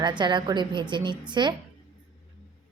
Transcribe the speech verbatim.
নাড়াচাড়া করে ভেজে নিচ্ছে।